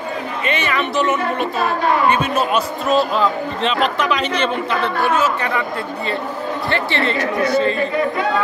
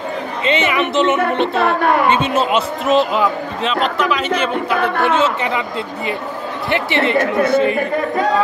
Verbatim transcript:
এই আন্দোলন মূলত বিভিন্ন অস্ত্র নিরাপত্তা বাহিনী এবং তাদের দলীয় ক্যাডারদের দিয়ে ঠেকে দিয়েছিল সেই